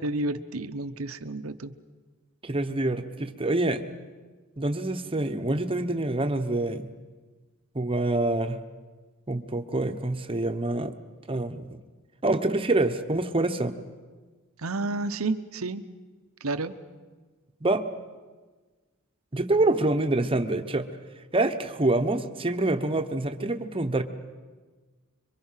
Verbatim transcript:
de divertirme, aunque sea un rato. Quieres divertirte. Oye, entonces este, igual yo también tenía ganas de jugar un poco de, ¿cómo se llama? Um, Oh, ¿qué prefieres? Vamos a jugar eso. Ah, sí, sí, claro. Va, yo tengo una pregunta interesante, de hecho. Cada vez que jugamos, siempre me pongo a pensar, ¿qué le puedo preguntar?